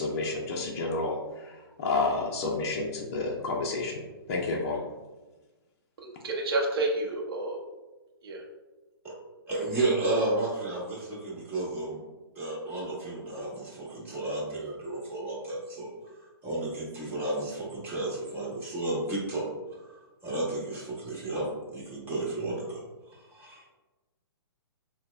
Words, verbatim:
submission, just a general uh, submission to the conversation. Thank you, everyone. Can the Jeff take you? Or yeah. Yeah, um, actually, I'm just thinking because um, there are a lot of people that haven't spoken to. I've been in the room for a long time, so I want to give people that haven't spoken chance to find it. So, uh, Victor, I don't think you've spoken. If you have, you can go if you want to go.